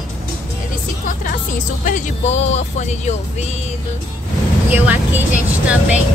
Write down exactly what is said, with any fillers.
Ele se encontra assim, super de boa, fone de ouvido. E eu aqui, gente, também